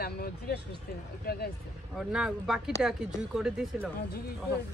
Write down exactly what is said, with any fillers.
আমি জিজ্ঞেস করছি ওটা গেছে না বাকিটা কি জুই করে দিয়েছিল